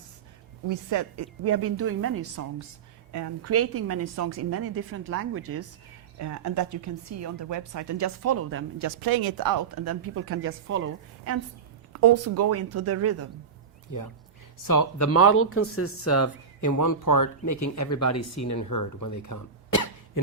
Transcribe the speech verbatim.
we said it, we have been doing many songs and creating many songs in many different languages, uh, and that you can see on the website and just follow them, and just playing it out, and then people can just follow and also go into the rhythm. Yeah. So the model consists of, in one part, making everybody seen and heard when they come.